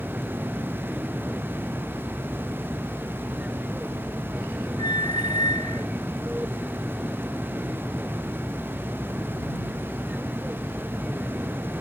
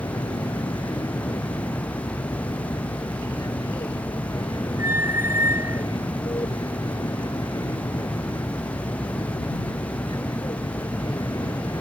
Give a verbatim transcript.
(no speech)